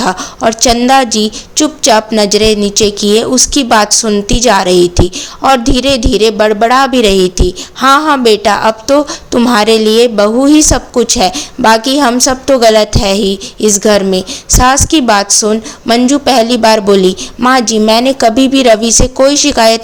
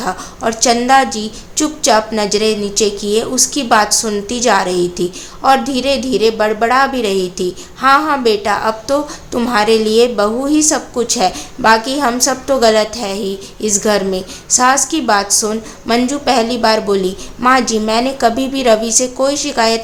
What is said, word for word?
था और चंदा जी चुपचाप नजरें नीचे किए उसकी बात सुनती जा रही थी और धीरे धीरे बड़बड़ा भी रही थी। हाँ हाँ बेटा, अब तो तुम्हारे लिए बहू ही सब कुछ है, बाकी हम सब तो गलत है ही इस घर में। सास की बात सुन मंजू पहली बार बोली, माँ जी मैंने कभी भी रवि से कोई शिकायत